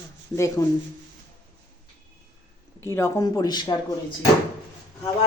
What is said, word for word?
দেখুন কি রকম পরিষ্কার করেছি। খাবার